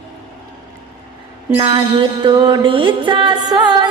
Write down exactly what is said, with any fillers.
नाही तोडीचा सोय